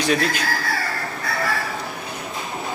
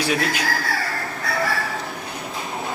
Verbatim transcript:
izledik.